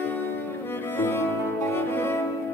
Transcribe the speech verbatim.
(no speech)